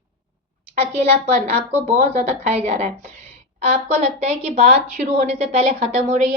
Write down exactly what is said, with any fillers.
अकेलापन आपको बहुत ज़्यादा खाया जा रहा है। आपको लगता है कि बात शुरू होने से पहले ख़त्म हो रही है,